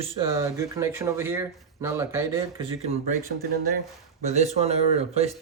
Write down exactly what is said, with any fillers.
There's a good connection over here, not like I did, because you can break something in there. But this one I already replaced